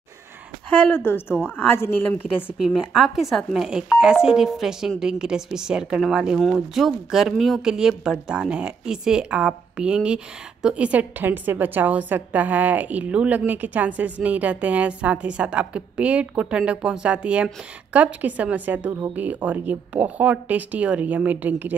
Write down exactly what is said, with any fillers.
Hello दोस्तों, आज नीलम की रेसिपी में आपके साथ मैं एक ऐसे रिफ्रेशिंग ड्रिंक की रेसिपी शेयर करने वाली हूँ जो गर्मियों के लिए वरदान है। इसे आप पिएंगी तो इसे ठंड से बचाव हो सकता है, लू लगने के चांसेस नहीं रहते हैं, साथ ही साथ आपके पेट को ठंडक पहुँचाती है, कब्ज की समस्या दूर होगी और ये बहुत टेस्टी और यम्मी ड्रिंक की